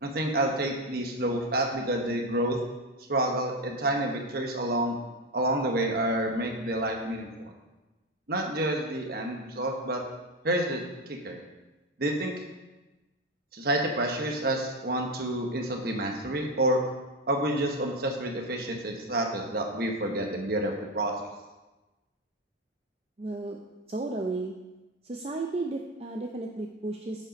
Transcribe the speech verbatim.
I think I'll take the slow path because the growth, struggle, and tiny victories along along the way are make the life meaningful. Not just the end result, but here's the kicker. Do you think society pressures us want to instantly mastery, or are we just obsessed with efficiency and status that we forget the beauty of the process? Well, totally. Society def- uh, definitely pushes